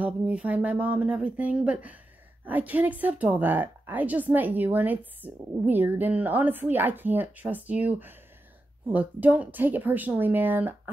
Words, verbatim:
helping me find my mom and everything, but I can't accept all that. I just met you, and it's weird, and honestly, I can't trust you. Look, don't take it personally, man.